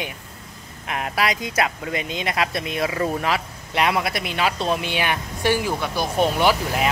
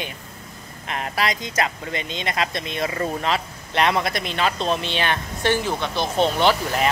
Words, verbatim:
ใต้ที่จับบริเวณนี้นะครับจะมีรูน็อตแล้วมันก็จะมีน็อตตัวเมียซึ่งอยู่กับตัวโครงรถอยู่แล้ว